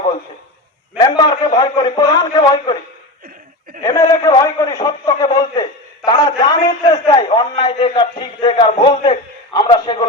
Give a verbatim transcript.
বলছে, মেম্বারকে ভয় করি, প্রধানকে ভয় করি, এমএলএ কে ভয় করি সত্যকে বলতে। তারা যা নির্দেশ দেয়, অন্যায় দেখ আর ঠিক দেখ আর ভুল দেখ, আমরা সেগুলো